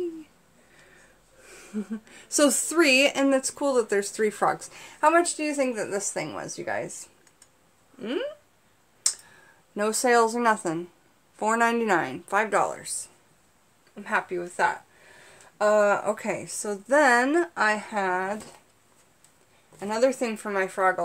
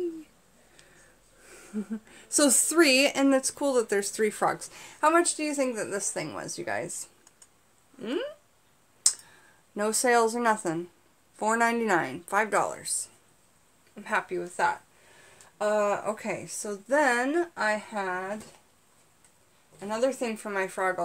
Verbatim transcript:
So three, and it's cool that there's three frogs. How much do you think that this thing was, you guys? Hmm? No sales or nothing. four ninety-nine, five dollars. I'm happy with that. Uh, okay, so then I had another thing for my frog